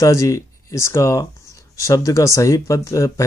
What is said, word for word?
पिताजी इसका शब्द का सही पद